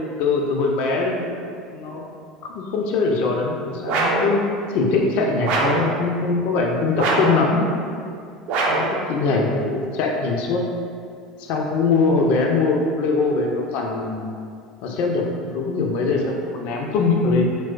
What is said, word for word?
từ từ hồi bé nó không, không chơi được trò đấy, chỉ thích chạy nhảy thôi, không, không có vẻ không tập trung lắm. Thì nhảy chạy nhảy suốt, xong mua hồi bé mua Lego về nó toàn nó xếp được đúng kiểu mấy giây xong ném tung vào lên.